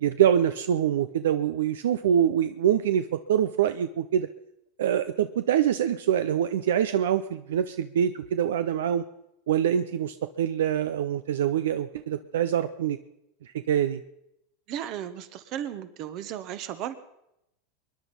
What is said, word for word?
يرجعوا لنفسهم وكده و ويشوفوا و وممكن يفكّروا في رأيِك وكده. آآ طَب كنت عايز أسألِك سؤال، هو أنتِ عايشة معاهم في في نفس البيت وكده وقاعدة معاهم والّا أنتِ مستقلة أو متزوجة أو كده؟ كنت عايز أعرف منِّك الحكاية دي. لأ، أنا مستقلة ومتجوزة وعايشة برّه.